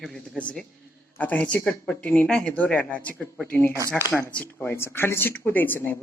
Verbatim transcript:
ठेवलेत गजरे. आता हे चिकटपट्टीने ना, हे दोऱ्याला चिकटपट्टीने ह्या झाकणाला चिटकवायचं, खाली चिटकू द्यायचं नाही.